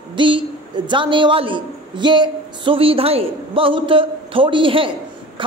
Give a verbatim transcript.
दी जाने वाली ये सुविधाएं बहुत थोड़ी हैं।